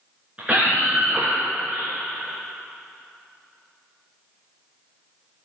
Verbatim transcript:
(no speech)